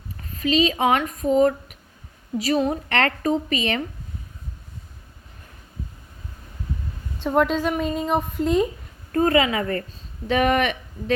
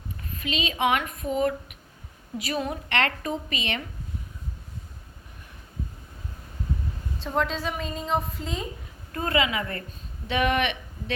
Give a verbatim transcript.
flee on fourth June at two p m So what is the meaning of flee? To run away. The